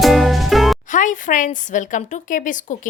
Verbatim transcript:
Hi friends, welcome to K B's Cooking.